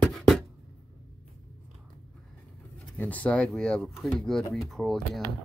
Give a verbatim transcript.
Inside we have a pretty good repro again.